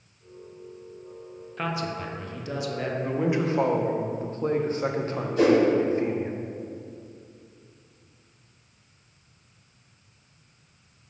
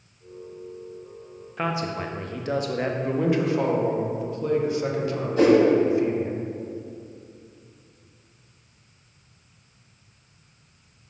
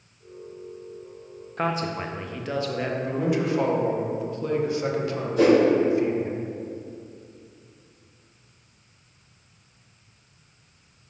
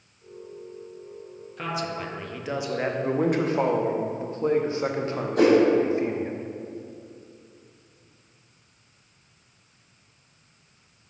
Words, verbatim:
Consequently, he does whatever. The winter following, the plague a second time assaulted the Athenian.